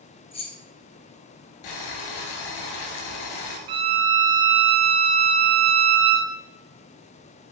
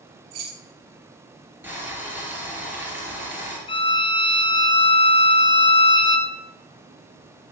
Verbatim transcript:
(no speech)